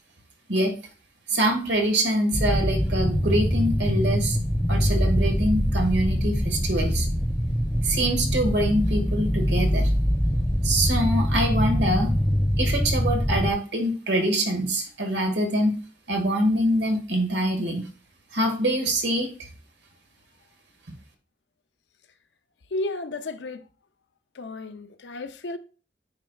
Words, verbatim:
Yet, some traditions uh, like uh, greeting elders or celebrating community festivals seems to bring people together. So I wonder if it's about adapting traditions rather than abandoning them entirely. How do you see it? Yeah, that's a great point. I feel